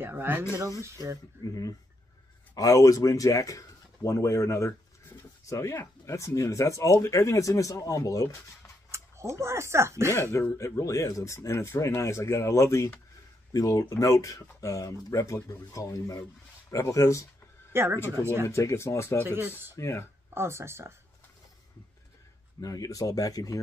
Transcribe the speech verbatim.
Yeah, right in the middle of the strip. Mm-hmm. I always win, Jack, one way or another. So yeah, that's you know, that's all everything that's in this envelope. Whole lot of stuff. Yeah, there it really is, it's, and it's very nice. I got I love the the little note um, replica. What are we calling them? Uh, replicas. Yeah, replicas. Which you put yeah. the tickets and all that stuff. Tickets, it's yeah, all this nice stuff. Now I get this all back in here.